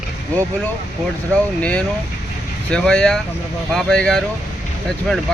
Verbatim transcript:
గోపులు కోటేశ్వరరావు, నేను, శివయ్య, పాపయ్య గారు, సచ్చిపోయిన